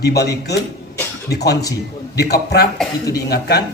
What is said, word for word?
dibalikin, dikunci, dikeprak, itu diingatkan.